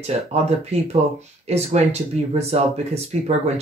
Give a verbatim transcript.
to other people is going to be resolved, because people are going to